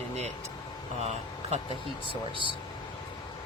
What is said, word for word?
and it uh, cut the heat source.